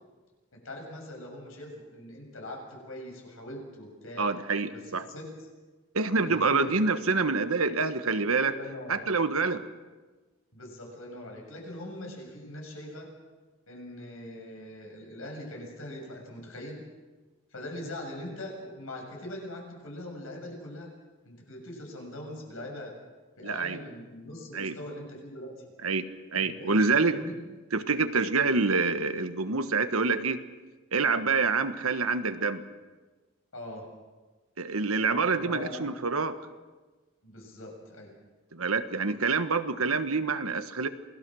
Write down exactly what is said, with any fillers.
انت عارف مثلا لو هم شافوا ان انت لعبت كويس وحاولت اه، وبتاع دي حقيقة بس صح. خسرت. احنا بنبقى راضيين نفسنا من اداء الاهلي، خلي الله بالك، ينور حتى لو عليك. اتغلب. بالظبط، الله ينور عليك. لكن هم شايفين، الناس شايفه ان ال- الاهلي كان يستاهل يطلع، انت متخيل؟ فده اللي زعل، ان انت مع الكتيبه دي معاك دي كلها واللعيبه دي كلها، انت كنت بتكسب سان داونز بلعيبه لا، اقل عيب من من نص المستوى عيب اللي انت فيه دلوقتي. عيب عيب ولذلك فاهمني؟ تفتكر تشجيع ال- الجمهور ساعتها يقول لك ايه؟ العب بقى يا عم، خلي عندك دم. اه، ال- العباره دي ما جاتش من وبعدين فراغ. بالظبط، ايوه. خد بالك، يعني كلام برضو كلام ليه معنى، أصل خلي